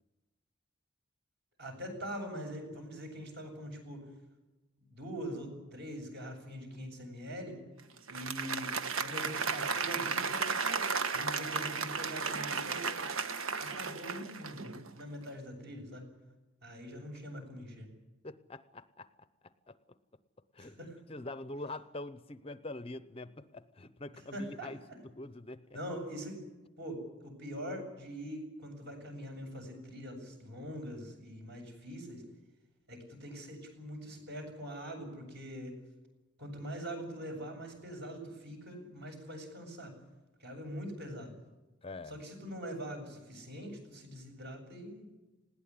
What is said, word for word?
Até tava, mas é- vamos dizer que a gente tava com, tipo, duas ou três garrafinhas de quinhentos mililitros e quando a gente bateu, a gente foi na metade da trilha, sabe? Aí já não tinha mais como encher. Precisava de um latão de cinquenta litros, né? Para caminhar isso tudo, né? Não, isso, pô, o pior de ir quando tu vai caminhar mesmo, fazer trilhas longas e mais difíceis, é que tu tem que ser, tipo, muito esperto com a água, porque quanto mais água tu levar, mais pesado tu fica, mais tu vai se cansar. Porque a água é muito pesada. Só É. que se tu não levar água o suficiente, tu se desidrata e